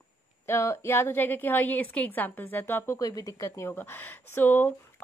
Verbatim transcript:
याद हो जाएगा कि हाँ ये इसके एग्जाम्पल्स है, तो आपको कोई भी दिक्कत नहीं होगा। सो